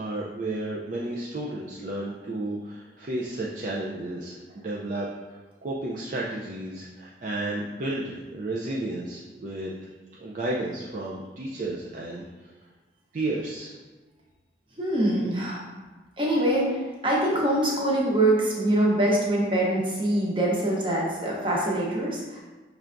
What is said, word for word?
are where many students learn to face such challenges, develop coping strategies, and build resilience with guidance from teachers and peers. Hmm. Anyway, I think homeschooling works, you know, best when parents see themselves as uh, facilitators.